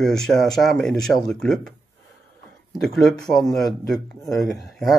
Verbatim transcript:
We samen in dezelfde club. De club van uh, de uh, ja,